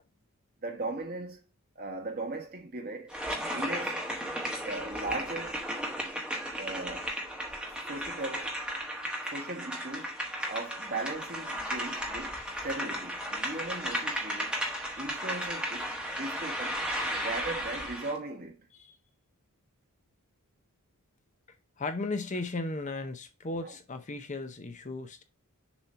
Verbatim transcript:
The dominance, uh, the domestic debate relates uh, larger uh, social, social issues of balancing change with stability. Lionel Messi's view influences this discussion rather than resolving it. Administration and sports officials issue